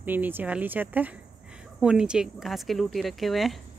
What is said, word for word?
नीचे वाली छत है, वो नीचे घास के लूटे रखे हुए हैं।